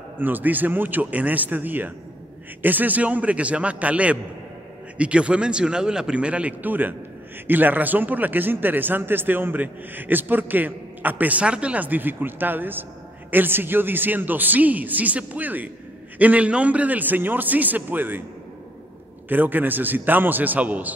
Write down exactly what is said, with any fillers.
nos dice mucho en este día. Es ese hombre que se llama Caleb y que fue mencionado en la primera lectura. Y la razón por la que es interesante este hombre es porque a pesar de las dificultades, él siguió diciendo, sí, sí se puede. En el nombre del Señor sí se puede. Creo que necesitamos esa voz.